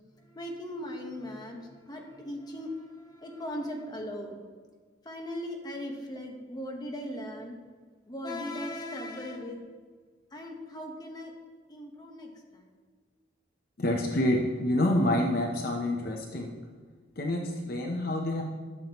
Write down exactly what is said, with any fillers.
Making mind maps or teaching a concept aloud. Finally, I reflect what did I learn, what did I struggle with, and how can I improve next time. That's great. You know, mind maps sound interesting. Can you explain how they